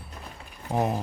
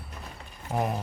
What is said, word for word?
어